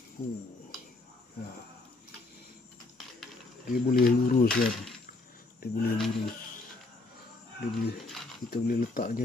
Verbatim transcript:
Oh. Nah. Dia boleh lurus kan. Dia boleh lurus. Dia boleh, kita boleh letak